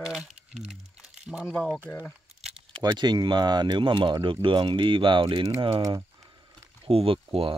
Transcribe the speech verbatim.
man vào cái quá trình mà nếu mà mở được đường đi vào đến uh, khu vực của